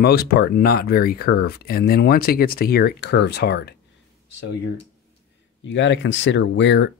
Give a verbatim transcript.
most part not very curved. And then once it gets to here, it curves hard. So you're you got to consider where